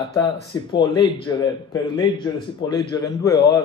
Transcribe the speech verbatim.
Si può leggere, per leggere si può leggere in due ore,